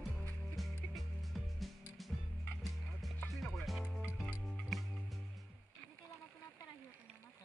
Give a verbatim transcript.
きついなこれ。